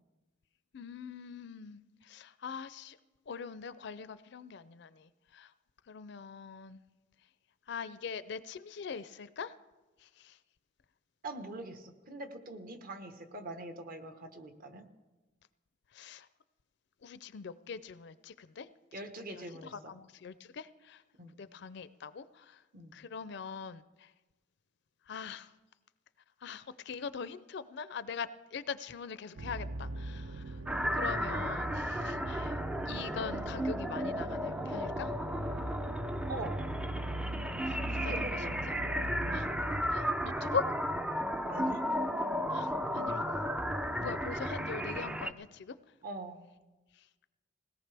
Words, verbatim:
음, 아, 씨, 어려운데 관리가 필요한 게 아니라니. 그러면, 아, 이게 내 침실에 있을까? 난 모르겠어. 근데 보통 네 방에 있을 걸? 만약에 너가 이걸 가지고 있다면? 우리 지금 몇 개 질문했지, 근데? 열두 개 힌트가 질문했어. 까먹었어. 열두 개? 응. 내 방에 있다고? 응. 그러면, 아, 아, 어떻게 이거 더 힌트 없나? 아, 내가 일단 질문을 계속 해야겠다. 그러면, 이건 가격이 많이 나가는 편일까? 어, 비싸. 이거 심지어. 아, 어? 노트북? 아니? 아, 아니라고? 뭐야, 벌써 한 열네 개 한 거 아니야, 지금? 어.